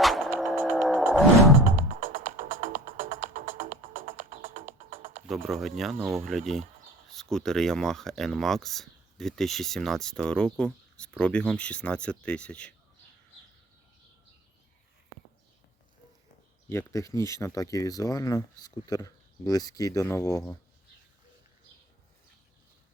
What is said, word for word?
Доброго дня, на огляді скутери Yamaha Н Макс дві тисячі сімнадцятого року з пробігом шістнадцять тисяч. Як технічно, так і візуально скутер близький до нового.